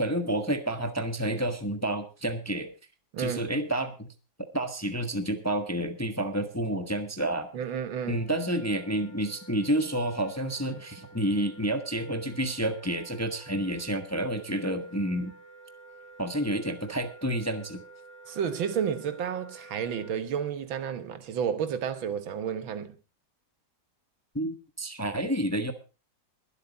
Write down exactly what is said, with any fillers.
可能我可以把它当成一个红包这样给，就是嗯诶大大喜日子就包给对方的父母这样子啊。嗯嗯嗯，嗯但是你你你你就是说，好像是你你要结婚就必须要给这个彩礼，这样可能会觉得嗯，好像有一点不太对这样子。是，其实你知道彩礼的用意在那里吗？其实我不知道，所以我想问看你。彩礼的用。